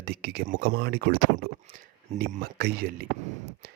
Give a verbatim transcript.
ದಿಕ್ಕಿಗೆ ಮುಖ ಮಾಡಿ ಕುಳಿತುಕೊಂಡು ನಿಮ್ಮ ಕೈಯಲ್ಲಿ